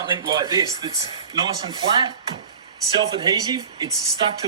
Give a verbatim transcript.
Something like this that's nice and flat, self-adhesive, it's stuck to